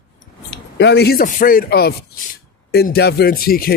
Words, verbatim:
You know what I mean? He's afraid of endeavors he can